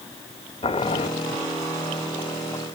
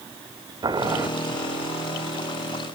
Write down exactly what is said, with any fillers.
(no speech)